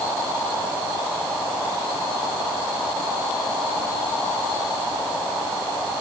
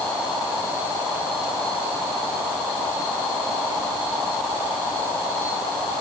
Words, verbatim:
(no speech)